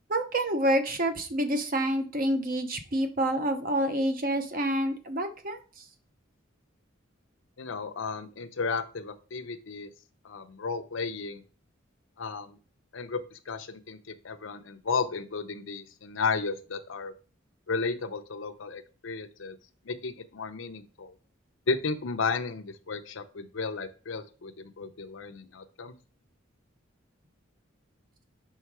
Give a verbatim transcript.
How can workshops be designed to engage people of all ages and backgrounds? You know, um, interactive activities, um, role playing, um, and group discussion can keep everyone involved, including the scenarios that are relatable to local experiences, making it more meaningful. Do you think combining this workshop with real life drills would improve the learning outcomes?